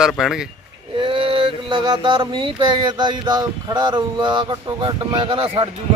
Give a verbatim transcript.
ਪੈਣਗੇ ਇਹ ਲਗਾਤਾਰ ਮੀਂਹ ਪੈ ਗਿਆ ਤਾਂ ਜੀ ਦਾ ਖੜਾ ਰਹੂਗਾ ਘੱਟੋ ਘੱਟ ਮੈਂ ਕਹਿੰਦਾ ਸੜ ਜੂਗਾ।